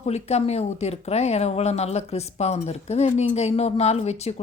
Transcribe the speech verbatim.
புளிக்காமையே ஊற்றிருக்கிறேன். எவ்வளோ நல்லா கிறிஸ்பாக வந்திருக்குது. நீங்கள் இன்னொரு நாள் வச்சு